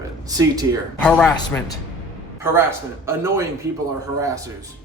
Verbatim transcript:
C tier. Harassment. Harassment. Annoying people are harassers.